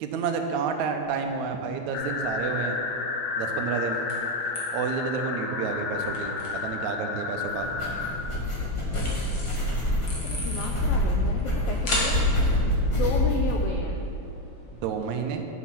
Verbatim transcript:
कितना जब कहाँ टाइम हुआ है भाई, दस दिन सारे हुए हैं, दस पंद्रह दिन, और इधर इधर को नीट भी आ गए पैसों की, पता नहीं क्या करती है पैसों का। दो महीने हो गए हैं। दो महीने